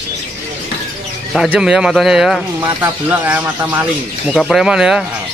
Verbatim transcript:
Tajam ya matanya ya. Mata belak kayak mata maling. Muka preman ya.